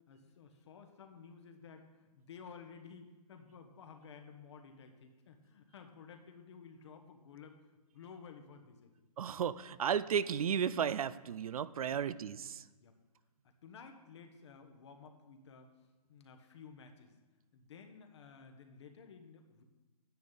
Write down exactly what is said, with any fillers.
uh, so, saw some news is that they already bug and mod it. I think productivity will drop glo- globally for this. I think. Oh, I'll take leave if I have to, you know, priorities. Yep. Uh, tonight, let's uh, warm up with a, mm, a few matches. Then, uh, then later in